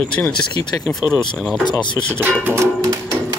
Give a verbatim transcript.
Tina, just keep taking photos and I'll, I'll switch it to purple.